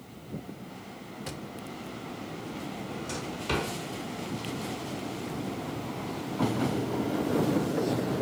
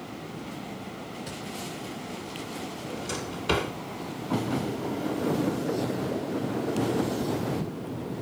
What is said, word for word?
(no speech)